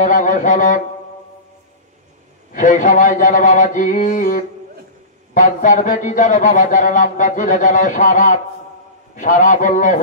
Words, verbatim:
সেই সময় যেন বাবাজি বাচ্চার বেটি যেন বাবা যার নামটা ছিল যেন সারা সারা বলল